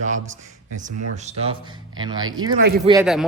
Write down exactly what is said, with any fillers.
jobs and some more stuff. And like, even like if we had that money